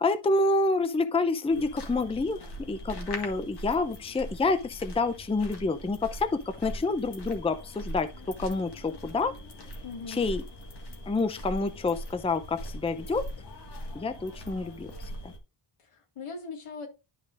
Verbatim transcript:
Поэтому развлекались люди как могли. И как бы я вообще я это всегда очень не любила. Это они как сядут, как начнут друг друга обсуждать, кто кому чё куда, Мгм. чей муж кому чё сказал, как себя ведёт. Я это очень не любила всегда. Ну, я замечала